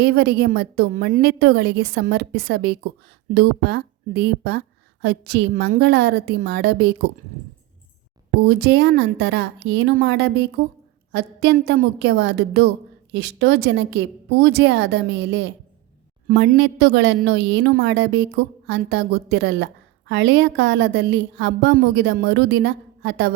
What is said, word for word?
ದೇವರಿಗೆ ಮತ್ತು ಮಣ್ಣೆತ್ತುಗಳಿಗೆ ಸಮರ್ಪಿಸಬೇಕು. ಧೂಪ ದೀಪ ಹಚ್ಚಿ ಮಂಗಳಾರತಿ ಮಾಡಬೇಕು. ಪೂಜೆಯ ನಂತರ ಏನು ಮಾಡಬೇಕು? ಅತ್ಯಂತ ಮುಖ್ಯವಾದದ್ದು, ಎಷ್ಟೋ ಜನಕ್ಕೆ ಪೂಜೆ ಆದ ಮೇಲೆ ಮಣ್ಣೆತ್ತುಗಳನ್ನು ಏನು ಮಾಡಬೇಕು ಅಂತ ಗೊತ್ತಿರಲ್ಲ. ಹಳೆಯ ಕಾಲದಲ್ಲಿ ಹಬ್ಬ ಮುಗಿದ ಮರುದಿನ ಅಥವಾ